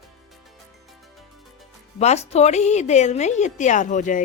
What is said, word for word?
बस थोड़ी ही देर में ये तैयार हो जाएगा।